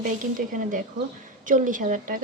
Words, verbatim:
ব্যয় কিন্তু এখানে দেখো চল্লিশ হাজার টাকা।